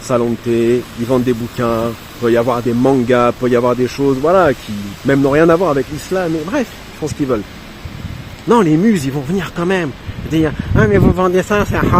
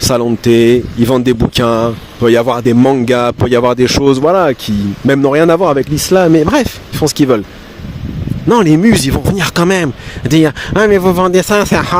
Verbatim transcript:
salon de thé, ils vendent des bouquins, il peut y avoir des mangas, il peut y avoir des choses, voilà, qui même n'ont rien à voir avec l'islam, mais bref, ils font ce qu'ils veulent. Non, les muses, ils vont venir quand même dire « Ah, mais vous vendez ça, c'est haram !»